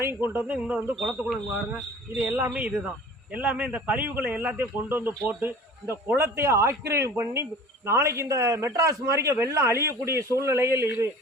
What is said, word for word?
வாங்கி கொண்டு வந்து இந்த வந்து குளத்துக்குள்ளே பாருங்க, இது எல்லாமே இதுதான். எல்லாமே இந்த கழிவுகளை எல்லாத்தையும் கொண்டு வந்து போட்டு இந்த குளத்தையே ஆக்கிரமிப்பு பண்ணி நாளைக்கு இந்த மெட்ராஸ் மாதிரிக்க வெள்ளம் அழியக்கூடிய சூழ்நிலைகள் இது.